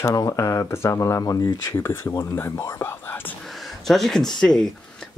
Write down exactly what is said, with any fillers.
channel uh, Bazam Alam on YouTube if you want to know more about that. So as you can see,